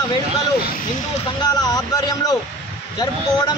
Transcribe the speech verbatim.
వేడుకలు హిందూ సంఘాల ఆధ్వర్యంలో జరుపుకోవడం